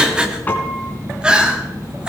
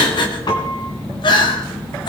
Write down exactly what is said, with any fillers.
(no speech)